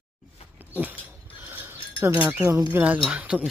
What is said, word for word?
So, dati yung ginagawa itong